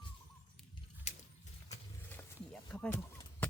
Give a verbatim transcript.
เหยียบเข้าไป